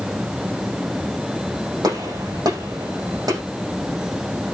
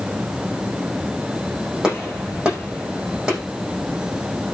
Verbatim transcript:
(no speech)